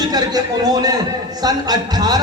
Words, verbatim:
करके उन्होंने सन अठारह